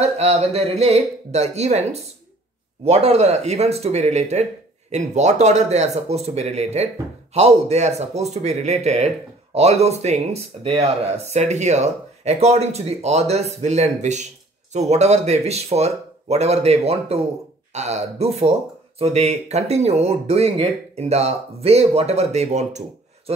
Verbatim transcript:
Uh, when they relate the events, what are the events to be related, in what order they are supposed to be related, how they are supposed to be related, all those things they are uh, said here according to the author's will and wish. So whatever they wish for, whatever they want to uh, do for, so they continue doing it in the way whatever they want to.